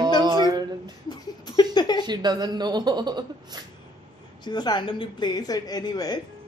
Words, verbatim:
She doesn't know. She just randomly plays it anywhere.